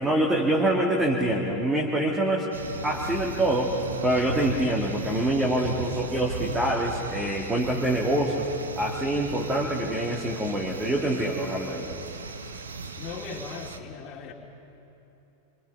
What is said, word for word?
No, yo, te, yo realmente te entiendo. Mi experiencia no es así del todo, pero yo te entiendo, porque a mí me han llamado incluso que hospitales, eh, cuentas de negocio, así importantes que tienen ese inconveniente. Yo te entiendo realmente. No,